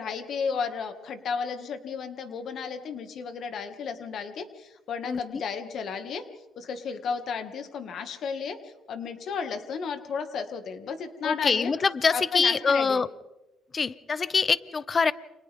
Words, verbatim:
कढ़ाई पे और खट्टा वाला जो चटनी बनता है वो बना लेते हैं, मिर्ची वगैरह डाल के, लहसुन डाल के, वरना हाँ कभी जी। डायरेक्ट जला लिए, उसका छिलका उतार दिए, उसको मैश कर लिए और मिर्ची और लहसुन और थोड़ा सरसों तेल, बस इतना ओके, डालिए, मतलब जैसे आपका कि नाश्ता रेडी। अ, जी, जैसे कि एक चोखा